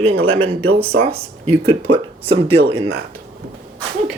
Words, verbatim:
Doing a lemon dill sauce, you could put some dill in that. Okay.